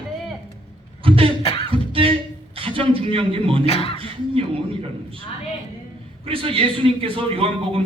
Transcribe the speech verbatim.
네. 근데 그때 가장 중요한 게 뭐냐? 한 영혼이라는 것입니다. 그래서 예수님께서 요한복음